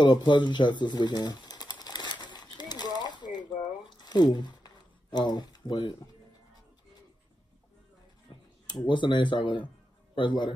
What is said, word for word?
A Pleasant Chest this weekend. She blocked me, bro. Who? Oh, wait. What's the name start with? First letter.